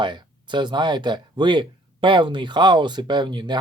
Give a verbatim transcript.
Це, знаєте, ви певний хаос і певні негативні